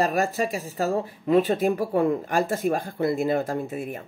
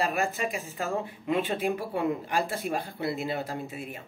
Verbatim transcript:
La racha que has estado mucho tiempo con altas y bajas con el dinero, también te diría.